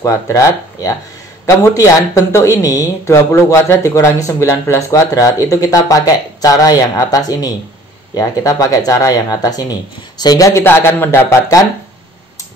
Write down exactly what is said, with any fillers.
kuadrat ya. Kemudian bentuk ini dua puluh kuadrat dikurangi sembilan belas kuadrat itu kita pakai cara yang atas ini. Ya, kita pakai cara yang atas ini. Sehingga kita akan mendapatkan